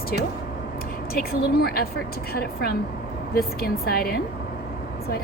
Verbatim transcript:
too. It takes a little more effort to cut it from this skin side in.